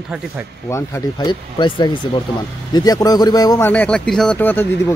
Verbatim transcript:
Thirty five one thirty five price রাখিছে বর্তমান। যেতিয়া ক্রয় করিবা মানে এক লাখ ত্রিশ হাজার টাকাতে দিয়ে দিব।